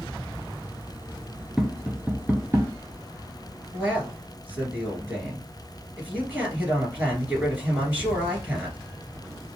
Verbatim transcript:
Well, said the old dame, if you can't hit on a plan to get rid of him, I'm sure I can't.